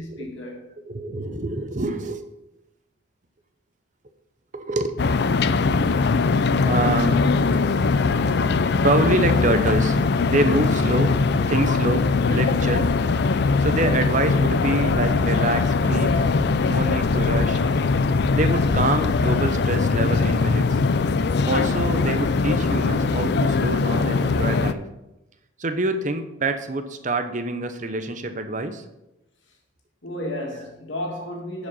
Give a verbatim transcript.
Speaker. Um, probably like turtles. They move slow, think slow, live chill. So their advice would be like relax, breathe, no need to rush. They would calm global stress level in minutes. Also, they would teach humans how to slow down and enjoy life. So do you think pets would start giving us relationship advice? Oh yes, dogs would be the